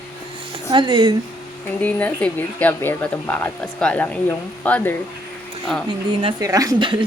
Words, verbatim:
Alin? Hindi na si Vince Gabriel, patong bakal Pascual ang iyong father. Oh. Hindi na si Randall.